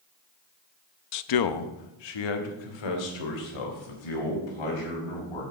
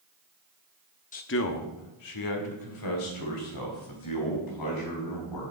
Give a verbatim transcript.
Still, she had to confess to herself that the old pleasure in her work